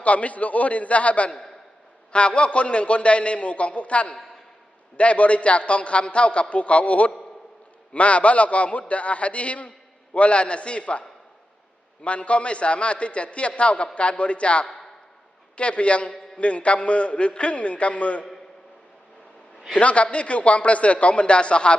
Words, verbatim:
ก็มิสลูอูดินซะฮะบันหากว่าคนหนึ่งคนใดในหมู่ของพวกท่านได้บริจาคทองคำเท่ากับภูเขาอูฮุดมาบะละกอมุดดะอะฮะดิฮิมวะลานะซีฟะมันก็ไม่สามารถที่จะเทียบเท่ากับการบริจาคแค่เพียงหนึ่งกำมือหรือครึ่งหนึ่งกำมือพี่น้องครับนี่คือความประเสริฐของบรรดาซอฮาบะ